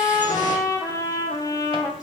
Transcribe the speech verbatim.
(no speech)